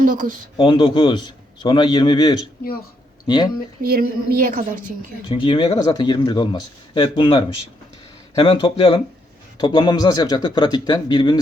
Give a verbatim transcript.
on dokuz. on dokuz. Sonra yirmi bir. Yok. Niye? yirmiye kadar çünkü. Çünkü yirmiye kadar zaten yirmi birde olmaz. Evet bunlarmış. Hemen toplayalım. Toplamamızı nasıl yapacaktık? Pratikten birbirini